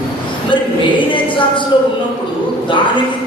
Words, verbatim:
మరి main exams లో ఉన్నప్పుడు దానికి